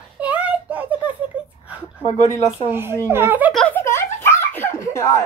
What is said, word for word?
Uma gorilaçãozinha. Ai, você conseguiu.